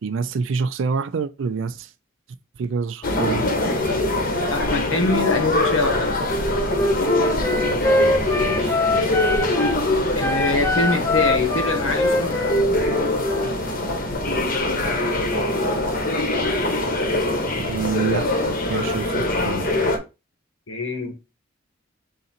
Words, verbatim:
بيمثل فيه شخصية واحدة ولا بيمثل فيه كذا شخصية؟ احمد حلمي تقريبا شخصيه واحده بس. آه، الفيلم بتاعي تبقى معايا اسره. لا، مش شخصية. اوكي.